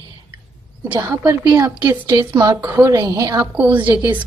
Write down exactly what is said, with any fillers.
जहाँ पर भी आपके स्ट्रेच मार्क हो रहे हैं आपको उस जगह